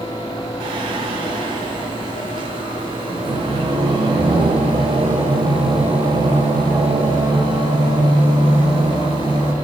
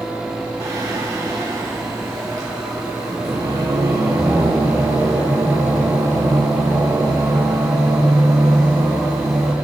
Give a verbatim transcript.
(no speech)